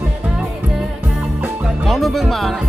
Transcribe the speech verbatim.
น้องนุ่นเพิ่งมานะ